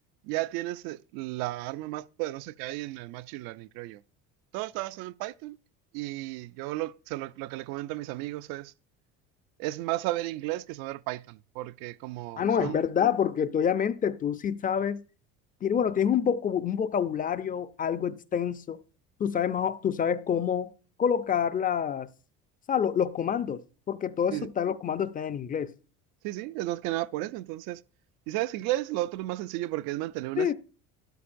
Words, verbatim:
Ya tienes eh, la arma más poderosa que hay en el Machine Learning, creo yo. Todo está basado en Python y yo lo, se lo, lo que le comento a mis amigos es, es más saber inglés que saber Python, porque Ah, como no, es son, verdad, porque tú, obviamente tú sí sabes, tiene, bueno, tienes un, poco, un vocabulario algo extenso, tú sabes, más, o- tú sabes cómo colocar las, o sea, lo- los comandos, porque todo eso sí, está, los comandos están en inglés. sí, sí, es más que nada por eso. Entonces, si sabes inglés, lo otro es más sencillo porque es mantener una, Sí,